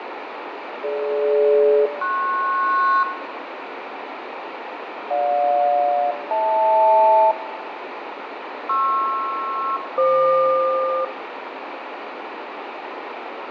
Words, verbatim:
(no speech)